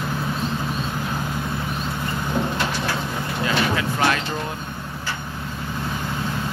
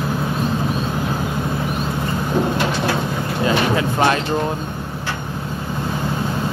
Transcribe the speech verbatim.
Yeah, you can fly drone.